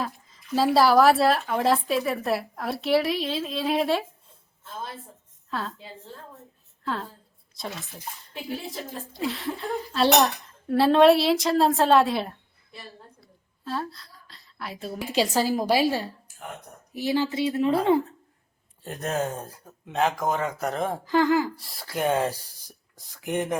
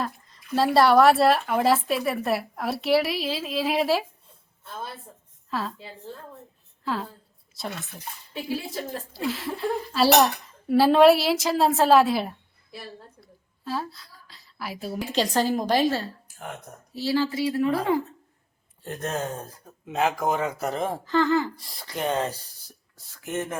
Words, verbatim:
ನಂದು ಆವಾಜ ಅವಡಾಸ್ತೈತೆ ಅಂತ ಅವ್ರು ಕೇಳ್ರಿ ಏನು ಏನು ಹೇಳಿದೆ ಆವಾಜ ಹಾಂ ಹಾಂ ಚಲೋ ಅನಿಸ್ತೈತಿ ಅಲ್ಲ ನನ್ನ ಒಳಗೆ ಏನು ಚಂದ ಅನ್ಸಲ್ಲ ಅದು ಹೇಳ ಹಾಂ ಆಯ್ತು ಕೆಲಸ ನಿಮ್ಮ ಮೊಬೈಲ್ದು ಏನಾತ್ರಿ ಇದು ನೋಡೋಣ ಇದು ಮ್ಯಾಕ್ ಕವರ್ ಹಾಕ್ತಾರ ಹಾಂ ಹಾಂ ಸ್ಕ್ರೀನ್